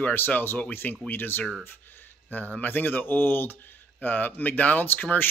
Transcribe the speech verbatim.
to ourselves what we think we deserve. Um, I think of the old uh, McDonald's commercial.